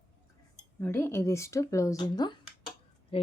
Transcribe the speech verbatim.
ನೋಡಿ ಇದಿಷ್ಟು ಬ್ಲೌಸಿಂದು